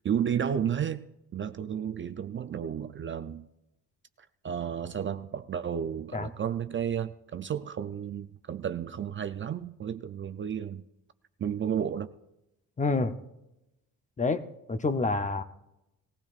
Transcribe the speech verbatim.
kiểu đi đâu cũng thế. Là tôi tôi kiểu tôi bắt đầu gọi là ờ, sao ta, bắt đầu gọi là Dạ. có mấy cái ờ, cảm xúc không, cảm tình không hay lắm với với với, ờ, với, với bộ đó. Ừ. Đấy, nói chung là